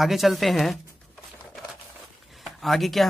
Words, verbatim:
आगे चलते हैं। आगे क्या